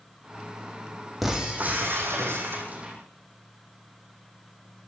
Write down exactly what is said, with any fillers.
(no speech)